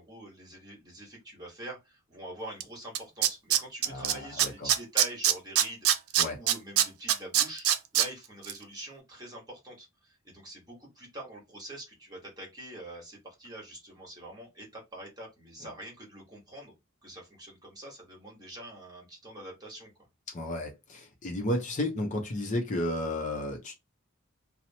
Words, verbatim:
gros, les effets les effets que tu vas faire vont avoir une grosse importance. Mais quand tu veux travailler Ah, sur des d'accord. petits détails, genre des rides Ouais. ou même les plis de la bouche, là, il faut une résolution très importante. Et donc, c'est beaucoup plus tard dans le process que tu vas t'attaquer à ces parties-là, justement. C'est vraiment étape par étape. Mais ça, rien que de le comprendre, que ça fonctionne comme ça, ça demande déjà un, un petit temps d'adaptation, quoi. Ouais. Et dis-moi, tu sais, donc quand tu disais que, heu, tu